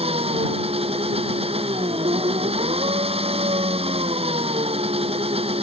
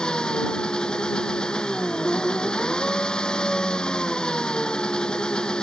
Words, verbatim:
(no speech)